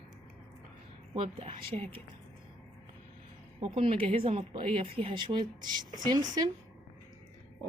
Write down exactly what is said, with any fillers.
وابدأ احشيها كده، واكون مجهزة مطبقية فيها شوية سمسم